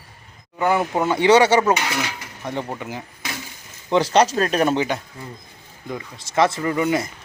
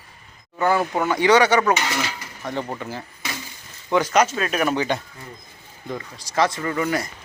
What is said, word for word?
ஒரு ரூபா முப்பது ரூபா இருபது ரூபா கருப்பில் கொடுத்துருங்க, அதில் போட்டுருங்க. ஒரு ஸ்காட்ச் ப்ரைட் இருக்கா நம்மக்கிட்ட, இந்த ஒரு ஸ்காட்ச் ப்ரைட் ஒன்று